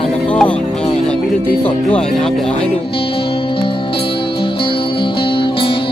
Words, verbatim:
แล้วก็มีดนตรีสดด้วยนะครับเดี๋ยวให้ดู